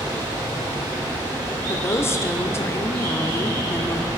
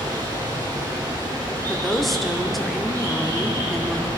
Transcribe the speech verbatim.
But those stones are in line and